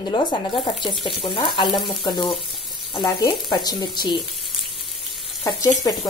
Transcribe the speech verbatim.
ఇందులో సన్నగా కట్ చేసి పెట్టుకున్న అల్లం ముక్కలు, అలాగే పచ్చిమిర్చి, కట్ చేసి పెట్టుకున్న